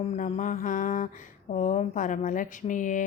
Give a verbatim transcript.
ఓం నమః. ఓం పరమలక్ష్మియే